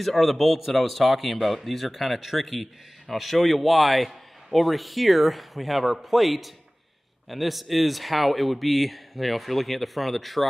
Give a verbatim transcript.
These are the bolts that I was talking about. These are kind of tricky. I'll show you why. Over here, we have our plate, and this is how it would be, you know, if you're looking at the front of the truck.